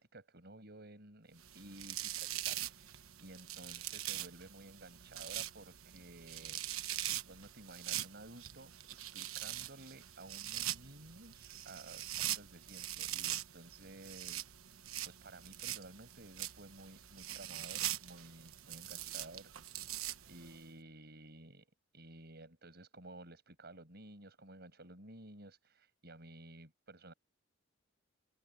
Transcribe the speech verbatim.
prácticas que uno vio en, en física y tal. Y entonces se vuelve muy enganchadora porque vos no te imaginas un adulto explicándole a unos niños a cosas de ciencia. Y entonces, pues para mí personalmente eso fue muy, muy tramador, muy, muy enganchador. Y, y entonces como le explicaba a los niños, cómo enganchó a los niños, y a mí personalmente